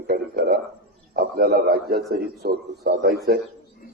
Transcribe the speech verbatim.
करा. आपल्याला राज्याचं हित साधायचंय.